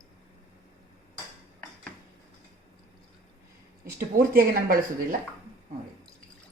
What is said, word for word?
ಇಷ್ಟು ಪೂರ್ತಿಯಾಗಿ ನಾನು ಬಳಸೋದಿಲ್ಲ ನೋಡಿ.